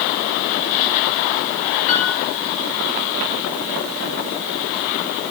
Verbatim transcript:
(no speech)